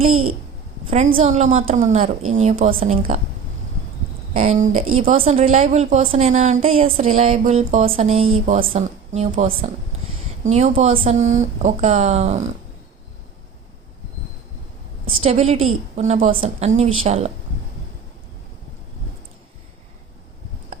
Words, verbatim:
మళ్ళీ ఫ్రెండ్ జోన్లో మాత్రం ఉన్నారు ఈ న్యూ పర్సన్. ఇంకా అండ్ ఈ పర్సన్ రిలయబుల్ పర్సనేనా అంటే ఎస్, రిలయబుల్ పర్సనే ఈ person. New person new person ఒక స్టెబిలిటీ ఉన్న పర్సన్ అన్ని విషయాల్లో.